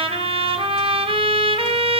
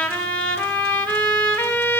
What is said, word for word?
(no speech)